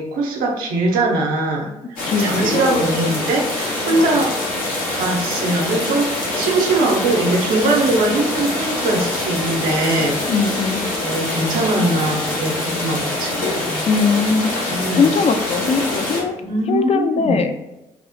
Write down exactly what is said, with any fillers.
코스가 길잖아. 장시라고 오는데 혼자 갔으면 좀 심심하고 중간중간 힘든 코스가 있을 수 있는데 음. 어, 괜찮았나 궁금해가지고. 음. 괜찮았어. 힘든데